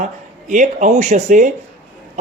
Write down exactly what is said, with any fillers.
एक अंश से